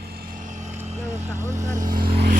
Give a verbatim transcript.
நம்ம down car